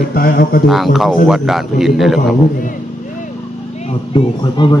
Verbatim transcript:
ทางเข้าวัดด่านพระอินทร์ได้เลยครับผมดูคนมา